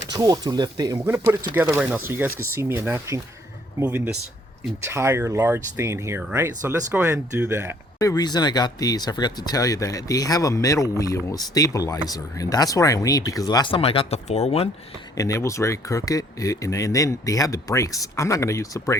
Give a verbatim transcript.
tool to lift it, and we're going to put it together right now so you guys can see me in action moving this entire large thing here, right? So let's go ahead and do that. The only reason I got these, I forgot to tell you that they have a middle wheel stabilizer, and that's what I need, because last time I got the four one and it was very crooked, it, and, and then they had the brakes. I'm not going to use the brakes.